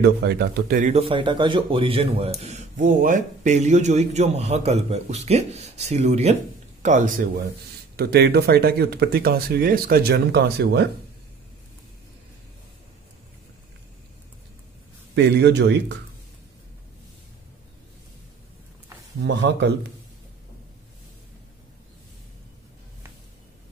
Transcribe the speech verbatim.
Pteridophyta. तो pteridophyta का जो ओरिजिन हुआ है वो हुआ है पेलियोजोइक जो महाकल्प है उसके सिल्यूरियन काल से हुआ है। तो टेरिडोफाइटा की उत्पत्ति कहां से हुई है, इसका जन्म कहां से हुआ है, पेलियोजोइक महाकल्प